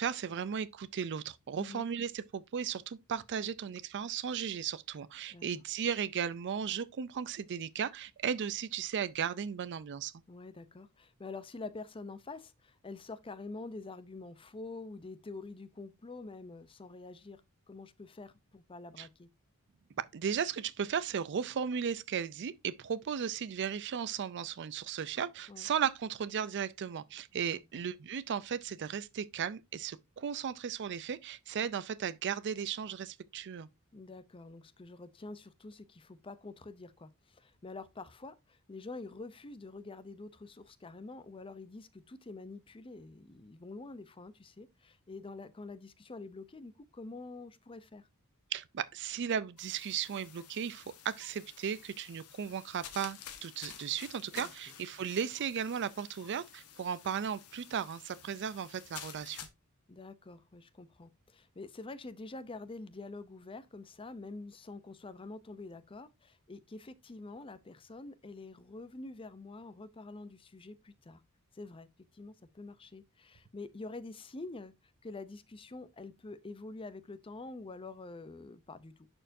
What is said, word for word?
faire, c'est vraiment écouter l'autre, Mmh. reformuler ses propos et surtout partager ton expérience sans juger surtout, hein. Et D'accord. dire également: «Je comprends que c'est délicat», aide aussi, tu sais, à garder une bonne ambiance, hein. Ouais, d'accord. Mais alors si la personne en face, elle sort carrément des arguments faux ou des théories du complot même, heu, sans réagir, comment je peux faire pour pas la braquer? Bah, déjà, ce que tu peux faire, c'est reformuler ce qu'elle dit et propose aussi de vérifier ensemble, hein, sur une source fiable Ouais, sans la contredire directement. d'accord. Et le but, en fait, c'est de rester calme et se concentrer sur les faits. Ça aide, en fait, à garder l'échange respectueux, hein. D'accord, donc ce que je retiens surtout, c'est qu'il faut pas contredire, quoi. Mais alors parfois, les gens, ils refusent de regarder d'autres sources carrément, ou alors ils disent que tout est manipulé. Ils vont loin des fois, hein, tu sais. Et dans la, quand la discussion elle est bloquée, du coup, comment je pourrais faire? Bah, si la discussion est bloquée, il faut accepter que tu ne convaincras pas tout de suite, en tout cas. Ok. Il faut laisser également la porte ouverte pour en parler en plus tard, hein. Ça préserve, en fait, la relation. D'accord, ouais, je comprends. Mais c'est vrai que j'ai déjà gardé le dialogue ouvert comme ça, même sans qu'on soit vraiment tombé d'accord, et qu'effectivement, la personne, elle est revenue vers moi en reparlant du sujet plus tard. C'est vrai, effectivement, ça peut marcher. Mais il y aurait des signes que la discussion, elle peut évoluer avec le temps ou alors euh, pas du tout.